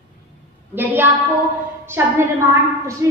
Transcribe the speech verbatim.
यदि आपको शब्द निर्माण, प्रश्न